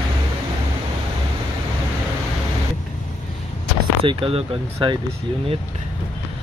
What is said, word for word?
Let's take a look inside this unit.